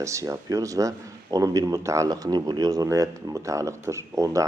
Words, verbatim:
yapıyoruz ve onun bir müteallıkını buluyoruz. O neye müteallıktır? Onda